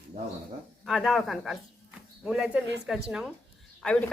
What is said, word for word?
దవాఖానకా? దవాఖానకా ముళ్ళైతే తీసుకొచ్చినాము. అవి